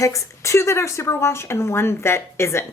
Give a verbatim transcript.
picks two that are superwash and one that isn't.